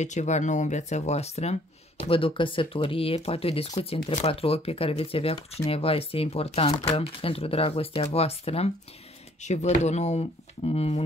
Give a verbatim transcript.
ceva nou în viața voastră. Văd o căsătorie, poate o discuție între patru ochi pe care veți avea cu cineva, este importantă pentru dragostea voastră. Și văd o nouă, un